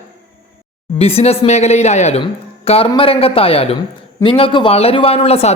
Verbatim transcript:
business മേഖലയിലായാലും കർമ്മരംഗത്തായാലും നിങ്ങൾക്ക് വളരുവാനുള്ള സാധ്യത